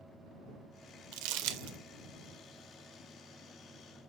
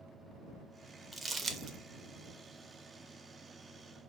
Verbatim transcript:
(no speech)